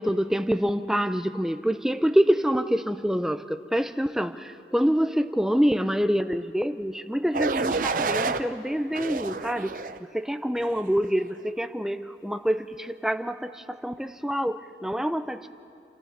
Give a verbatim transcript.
todo o tempo e vontade de comer. Por quê? Por que, que isso é uma questão filosófica? Preste atenção. Quando você come, a maioria das vezes, muitas vezes você está comendo pelo desejo, sabe? Você quer comer um hambúrguer, você quer comer uma coisa que te traga uma satisfação pessoal. Não é uma satisfação